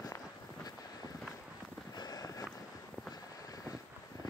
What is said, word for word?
(no speech)